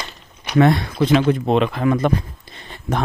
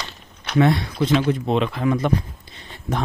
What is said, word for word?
मैं कुछ ना कुछ बो रखा है, मतलब धान